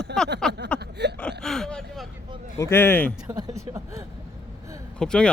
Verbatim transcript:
오케이 걱정이